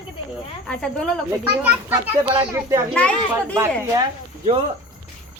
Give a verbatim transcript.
अच्छा दोनों लोग को दिए। सबसे बड़ा गिफ्ट अभी बाकी है जो